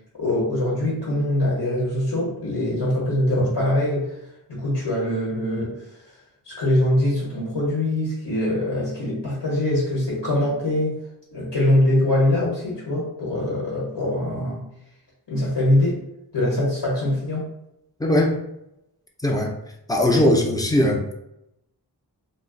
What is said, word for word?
Au aujourd'hui, tout le monde a des réseaux sociaux. Les entreprises ne dérogent pas à la règle. Du coup, tu as le le ce que les gens disent sur ton produit, ce qui est, heu, est-ce qu'il est partagé, est-ce que c'est commenté, heu, quel nombre d'étoiles il a aussi, tu vois? Pour, heu, pour avoir un une certaine idée de la satisfaction client. C'est vrai, c'est vrai. Ah, aujourd'hui aussi, heu